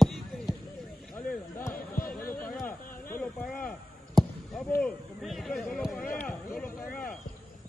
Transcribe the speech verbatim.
Dale, anda, solo paga, solo paga. Vamos, solo paga, solo paga.